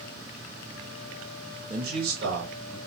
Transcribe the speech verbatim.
Then she stopped